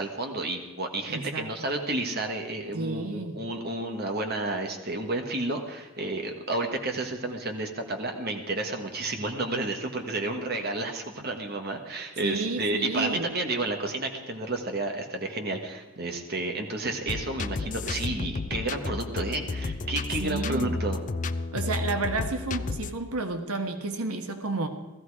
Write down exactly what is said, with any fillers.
al fondo y, bu- y gente que no sabe Exacto. utilizar eh, eh, un, Sí. un- una buena, este, un buen filo. Eh, ahorita que haces esta mención de esta tabla, me interesa muchísimo el nombre de esto porque sería un regalazo para mi mamá. Sí, Este, y para mí sí. también, digo, en la cocina aquí tenerlo estaría, estaría genial. Este, entonces eso me imagino que sí, qué gran producto, ¿eh? Qué, qué gran Sí. producto. O sea, la verdad sí fue un, sí fue un producto a mí que se me hizo como